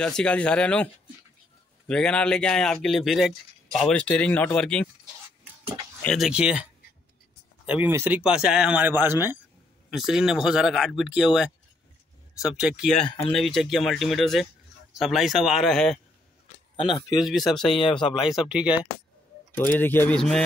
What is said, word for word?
सत श्री अकाल जी सारिਆਂ ਨੂੰ। वैगन आर लेके आए हैं आपके लिए फिर एक पावर स्टीयरिंग नॉट वर्किंग। ये देखिए अभी मिस्त्री के पास आया हमारे पास में। मिस्त्री ने बहुत सारा काट पीट किया हुआ है, सब चेक किया, हमने भी चेक किया मल्टीमीटर से। सप्लाई सब आ रहा है है ना, फ्यूज़ भी सब सही है, सप्लाई सब ठीक है। तो ये देखिए अभी इसमें